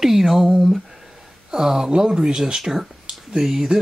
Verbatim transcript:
fifteen ohm uh, load resistor. The this